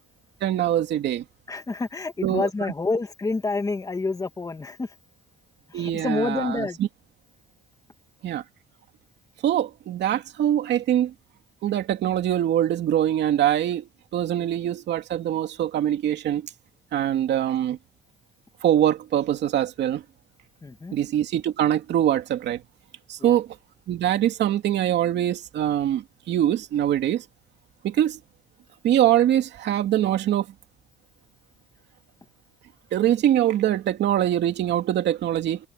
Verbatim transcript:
ten hours a day. It So, was my whole screen timing. I use the phone. It's more than yeah, that. see, yeah. So that's how I think the technological world is growing, and I personally use WhatsApp the most for communication and um, for work purposes as well. Hmm. It is easy to connect through WhatsApp, right? Yeah. So that is something I always um, use nowadays, because we always have the notion of reaching out the technology, reaching out to the technology